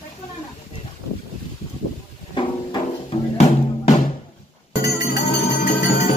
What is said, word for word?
(no speech)